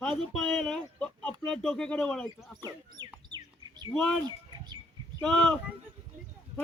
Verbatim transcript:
हा जो पाय आहे ना तो आपल्या डोक्याकडे वळायचा असं. One two